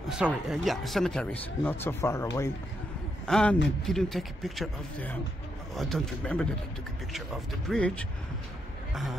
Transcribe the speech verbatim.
sorry, uh, yeah, cemeteries not so far away. And I didn't take a picture of the, I don't remember that I took a picture of the bridge. Uh,